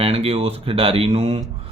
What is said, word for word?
ਪੈਣਗੇ ਉਸ ਖਿਡਾਰੀ ਨੂੰ